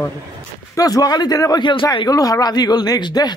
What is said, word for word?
তো যোৱাকালি তেনেকৈ খেল চাই আহি গ'লো আৰু আজি গ'ল নেক্সট ডে